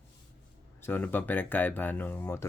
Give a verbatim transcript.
So, ano bang pinagkaiba ng motor